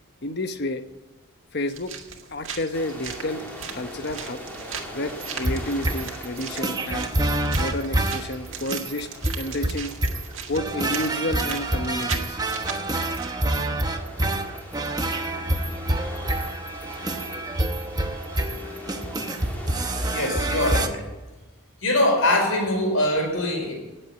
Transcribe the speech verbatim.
In this way, Facebook acts as a digital cultural hub where creativity, tradition, and modern expression coexist, enriching both individuals and communities. Yes, you're right. You know, as we move uh, to